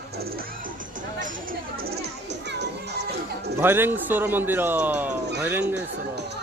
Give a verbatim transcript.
भैरङेश्वर मन्दिर भैरङेश्वर